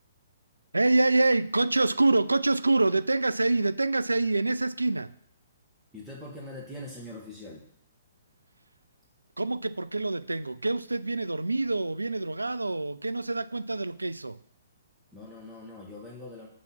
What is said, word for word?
¡Ey, ey, ey! ¡Coche oscuro, coche oscuro! ¡Deténgase ahí, deténgase ahí, en esa esquina! ¿Y usted por qué me detiene, señor oficial? ¿Cómo que por qué lo detengo? ¿Qué usted viene dormido o viene drogado o qué no se da cuenta de lo que hizo? No, no, no, no, yo vengo de la...